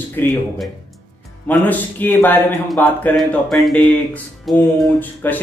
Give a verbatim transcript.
निष्क्रिय हो गए। मनुष्य के बारे में हम बात करें तो अपेंडिक्स, पूंछ,